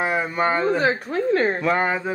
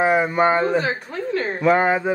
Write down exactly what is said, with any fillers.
My, Those are cleaner. My